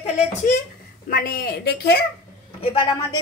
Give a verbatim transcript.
ফেলেছি মানে রেখে এবার আমাদের